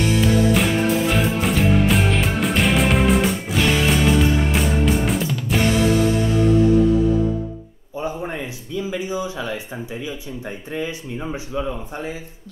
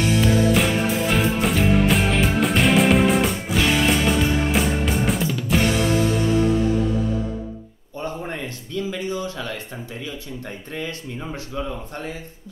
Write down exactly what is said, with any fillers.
Hola jugones, bienvenidos a la estantería ochenta y tres, mi nombre es Eduardo González.